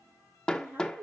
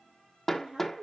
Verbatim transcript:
How